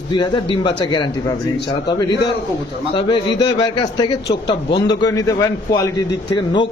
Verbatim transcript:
দুই হাজার ডিম বাচ্চা গ্যারান্টি পাবেন ইনশাআল্লাহ। তবে হৃদয় তবে হৃদয় ভাইয়ের কাছ থেকে চোখটা বন্ধ করে নিতে পারেন, কোয়ালিটির দিক থেকে নো